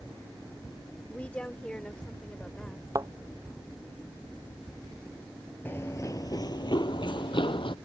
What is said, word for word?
We down here know something about that.